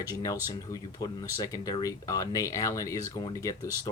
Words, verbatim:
Reggie Nelson, who you put in the secondary. Uh, Nate Allen is going to get the start.